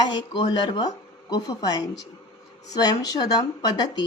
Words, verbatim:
आहे कोहलर व कोफफायांची. स्वयंशोधन पद्धती